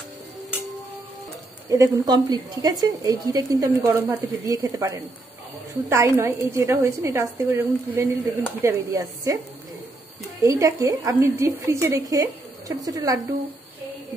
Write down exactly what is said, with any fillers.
এই দেখুন কমপ্লিট, ঠিক আছে। এই ঘিটা কিন্তু আপনি গরম ভাতে দিয়ে খেতে পারেন। শুধু তাই নয়, এই যেটা হয়েছে এটা আস্তে করে এরকম তুলে নিলে দেখুন ঘিটা বেরিয়ে আসছে। এইটাকে আপনি ডিপ ফ্রিজে রেখে ছোট ছোট লাড্ডু